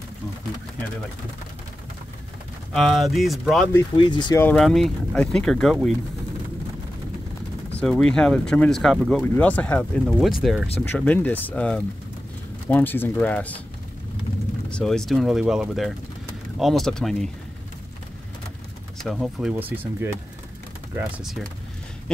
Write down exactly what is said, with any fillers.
Oh, poop. Yeah, they like poop. Uh, these broadleaf weeds you see all around me, I think are goat weed. So we have a tremendous crop of goat weed. We also have in the woods there some tremendous um, warm season grass. So it's doing really well over there. Almost up to my knee. So hopefully we'll see some good grasses here.